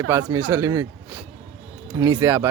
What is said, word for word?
পাঁচ মিনিট নিচে আবার